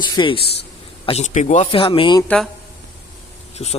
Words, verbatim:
fez? A gente pegou a ferramenta, deixa eu só